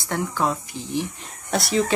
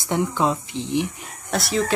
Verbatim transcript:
instant coffee. As you can